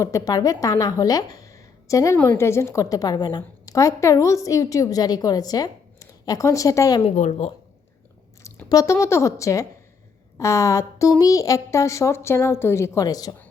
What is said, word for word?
করতে পারবে, তা না হলে চ্যানেল মনিটাইজেশন করতে পারবে না। কয়েকটা রুলস ইউটিউব জারি করেছে, এখন সেটাই আমি বলবো। প্রথমত হচ্ছে তুমি একটা শর্ট চ্যানেল তৈরি করেছো,